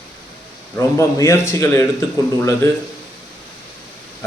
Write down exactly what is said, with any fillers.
ரொம்ப முயற்சிகளை எடுத்துக்கொண்டு உள்ளது.